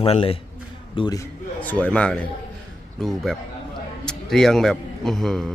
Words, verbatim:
นั้นเลยดูดิสวยมากเลยดูแบบเรียงแบบอื้อหือ